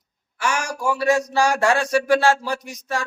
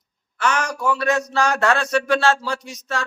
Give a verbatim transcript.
આ કોંગ્રેસના ધારાસભ્યના જ મત વિસ્તાર